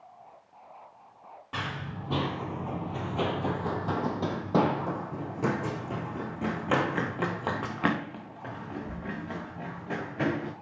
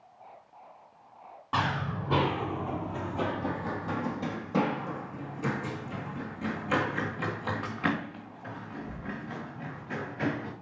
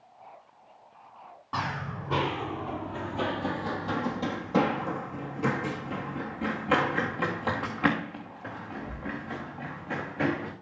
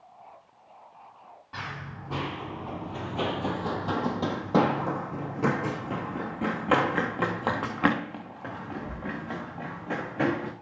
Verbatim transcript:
(no speech)